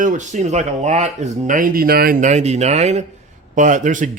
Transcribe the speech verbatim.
which seems like a lot, is ninety-nine ninety-nine, but there's a